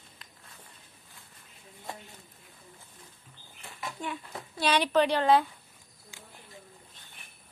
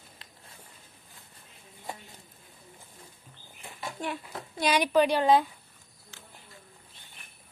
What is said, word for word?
ഞാനിപ്പോ എവിടെയുള്ള